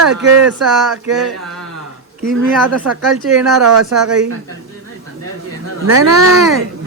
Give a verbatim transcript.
की मी आता सकाळचे येणार आहोत, असा काही नाही नाही